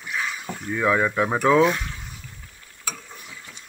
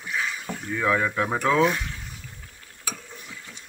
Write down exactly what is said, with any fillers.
ये आया टमाटो,